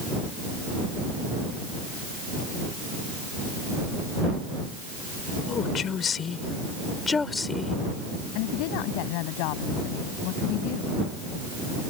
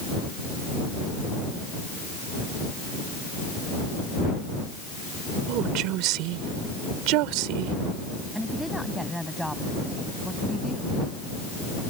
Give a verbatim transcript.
Oh, Josie. Josie. And if you did not get another job in the city, what could you do?